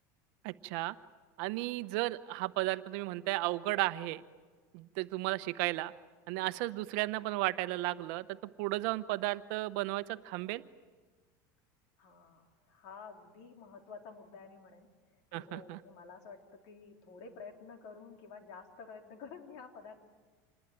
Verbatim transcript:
अच्छा. आणि जर हा पदार्थ तुम्ही म्हणताय अवघड आहे, तर तुम्हाला शिकायला आणि असंच दुसऱ्यांना पण वाटायला लागलं, तर तो पुढे जाऊन पदार्थ बनवायचा थांबेल? हां. हा अगदी महत्त्वाचा मुद्दा आहे मी म्हणेन, की हो, मला असं वाटतं, की थोडे प्रयत्न करून किंवा जास्त प्रयत्न करून मी हा पदार्थ